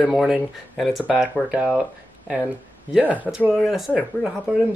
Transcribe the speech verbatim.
morning and it's a back workout, and yeah, that's what I gotta say. We're gonna hop right into